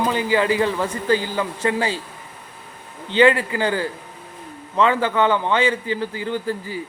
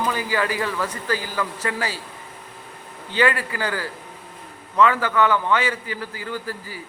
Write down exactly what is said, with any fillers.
ராமலிங்க அடிகள் வசித்த இல்லம் சென்னை ஏழு கிணறு. வாழ்ந்த காலம் ஆயிரத்தி எண்ணூற்றி இருபத்தஞ்சி